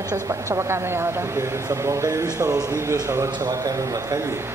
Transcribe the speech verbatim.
Chabacano y ahora. Porque supongo que he visto los vídeos anoche bacano en la calle.